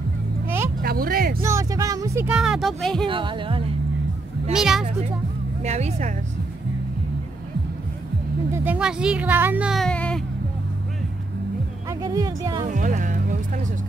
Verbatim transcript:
¿Eh? ¿Te aburres? No, estoy con la música a tope. Ah, vale, vale. Me Mira, avisas, escucha. ¿eh? ¿Me avisas? Te tengo así grabando. Eh... Ah, qué divertida. Oh, mola, me gustan esos.